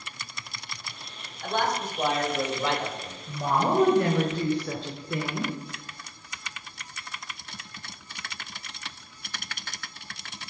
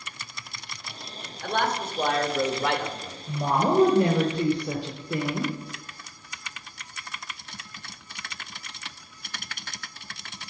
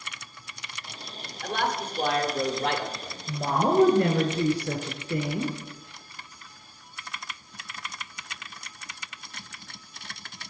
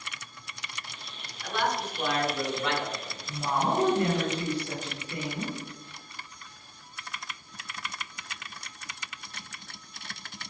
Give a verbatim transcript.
At last the squire rode right up. Mamma would never do such a thing.